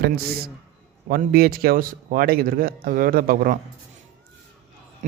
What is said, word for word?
Friends one BHK house வாடகைக்கு இருக்குது அது விவரத்தை பார்க்குறோம்.